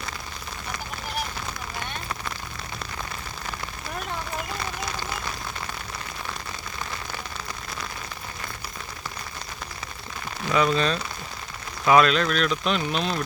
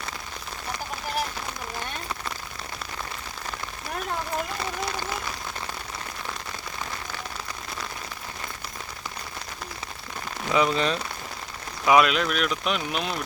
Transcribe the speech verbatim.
பாருங்க, காலையில் வீடியோ எடுத்தோம், இன்னமும்